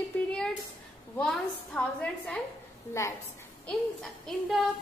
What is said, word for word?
periods, ones, thousands and lakhs. In in the